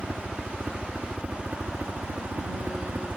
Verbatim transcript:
(no speech)